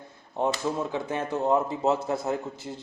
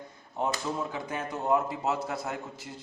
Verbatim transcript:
और शो मोर करते हैं तो और भी बहुत सारे कुछ चीज़